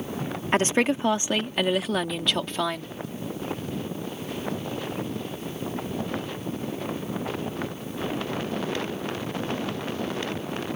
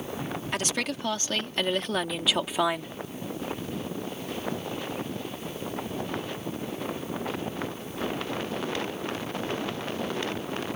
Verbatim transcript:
Add a sprig of parsley and a little onion chopped fine.